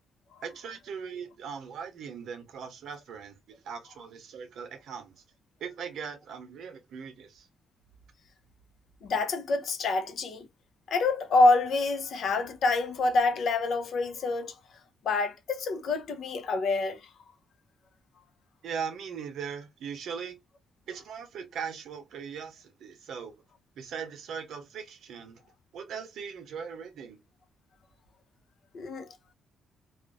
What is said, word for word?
I try to read um, widely and then cross-reference with actual historical accounts if I get um, really curious. That's a good strategy. I don't always have the time for that level of research, but it's good to be aware. Yeah, me neither, usually. It's more for casual curiosity. So, besides historical fiction, what else do you enjoy reading?